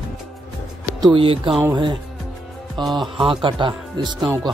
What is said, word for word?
तो ये गांव है हाँकटा, इस गांव का